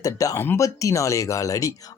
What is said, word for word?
கிட்டத்தட்ட ஐம்பத்தி நாலே கால் அடி